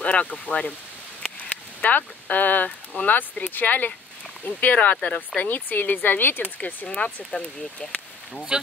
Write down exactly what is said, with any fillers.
раков варим. Так э, у нас встречали императоров в станице Елизаветинской в семнадцатом веке. Все